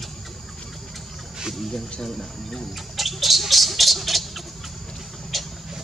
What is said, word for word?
Thịt dân sao đậm vui.